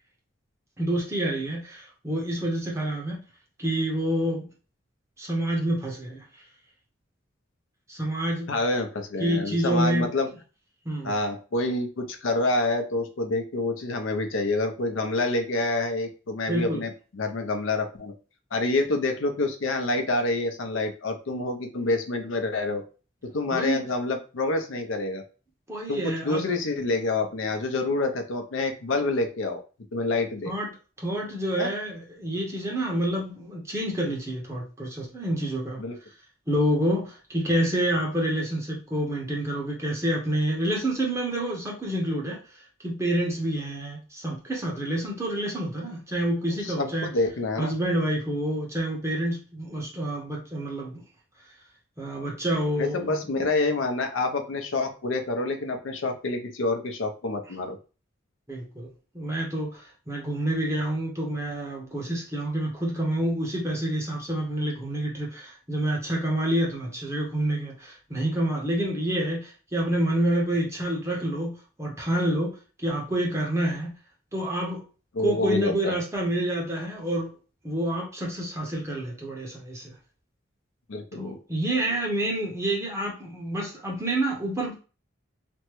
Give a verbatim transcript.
दोस्ती यारी है, वो इस वजह से खराब है कि वो समाज में फंस गए हैं। समाज धागे में फंस गए की हैं चीजों समाज में। मतलब। हम्म। हाँ, कोई कुछ कर रहा है तो उसको देख के वो चीज हमें भी चाहिए। अगर कोई गमला लेके आया है एक, तो मैं भी बिल्कुल। अपने घर में गमला रखूंगा। अरे ये तो देख लो कि उसके यहाँ लाइट आ रही है, सनलाइट, और तुम हो कि तुम बेसमेंट में रह रहे हो, तो तुम्हारे वही यहाँ गमला प्रोग्रेस नहीं करेगा। वही तुम है कुछ अब। दूसरी चीज लेके आओ अपने यहाँ, जो जरूरत है। तुम अपने यहाँ एक बल्ब लेके आओ जो तुम्हें लाइट दे। थॉट थॉट जो है, है। ये चीजें ना मतलब चेंज करनी चाहिए थॉट प्रोसेस ना इन चीजों का, बिल्कुल। लोगों को, कि कैसे आप रिलेशनशिप को मेंटेन करोगे, कैसे अपने रिलेशनशिप में देखो सब कुछ इंक्लूड है, कि पेरेंट्स भी हैं, सबके साथ रिलेशन तो रिलेशन होता है ना, चाहे वो किसी का हो, चाहे सबको देखना है ना। हस्बैंड वाइफ हो, चाहे वो पेरेंट्स बच्चा मतलब अ, बच्चा हो। ऐसा बस मेरा यही मानना है, आप अपने शौक पूरे करो, लेकिन अपने शौक के लिए किसी और के शौक को मत मारो। बिल्कुल। मैं तो मैं घूमने भी गया हूँ तो मैं कोशिश किया हूँ कि मैं खुद कमाऊँ, उसी पैसे के हिसाब से मैं अपने लिए घूमने की ट्रिप, जब मैं अच्छा कमा लिया तो मैं अच्छी जगह घूमने गया, नहीं कमा, लेकिन ये है कि अपने मन में अगर कोई इच्छा रख लो और ठान लो कि आपको ये करना है, तो तो आपको वो हो कोई ही ना कोई जाता है। रास्ता मिल जाता है, और वो आप सक्सेस हासिल कर लेते हो बड़ी आसानी से। बिल्कुल। तो ये है मेन, ये कि आप बस अपने ना ऊपर